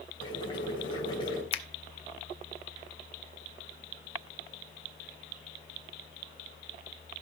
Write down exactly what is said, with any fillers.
(no speech)